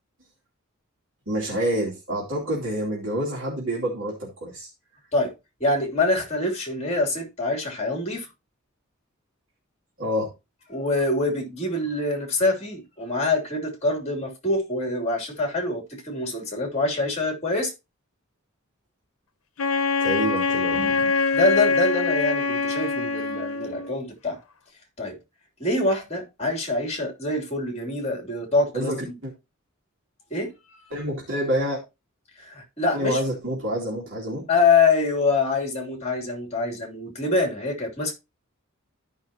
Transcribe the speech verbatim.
مش عارف، اعتقد هي متجوزة حد بيقبض مرتب كويس. طيب يعني ما نختلفش ان هي ست عايشة حياة نظيفة، اه. و- وبتجيب اللي نفسها فيه، ومعاها كريدت كارد مفتوح، و- وعيشتها حلوة، وبتكتب مسلسلات، وعايشة عيشة كويسة. تقريبا كده، اه. ده ده ده اللي انا يعني كنت شايفه من ال من الاكونت بتاعها. طيب ليه واحدة عايشة عيشة زي الفل جميلة بتقعد تنزل؟ عايزة ايه؟ مكتئبة يعني، لا مش. وعايزة تموت وعايزة اموت عايزة اموت. ايوه، عايزة اموت عايزة اموت عايزة اموت، لبانة هي كانت ماسكة